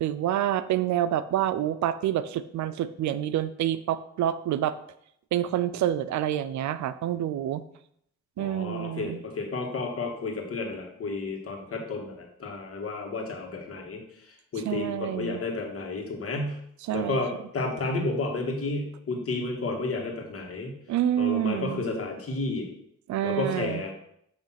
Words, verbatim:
หรือว่าเป็นแนวแบบว่า โอ้โฮ ปาร์ตีแบบสุดมันสุดเหวี่ยง มีดนตรีพ็อปร็อก หรือแบบเป็นคอนเสิร์ต อะไรอย่างเงี้ยค่ะ ต้องดู ออื๋อ โอเค โอม เค ก็ ก็ ก็คุยกับเพื่อนนั่นแหละ คุยตอนขั้นต้นนั่นแหละ ตาว่า ว่าจะเอาแบบไหน คุใยชธีมก่อนว่าอยาก่ ได้แบบไหน ถูกไหม ใชแล้วก็่ ตาม ตามที่ผมบอกเลยเมื่อกี้ คุณตีมันก่อนว่าอยากได้แบบไหน อืรองลงมาก็คือม สถานที่ อแล้วก็แขา ก